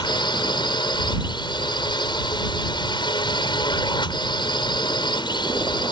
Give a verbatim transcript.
(no speech)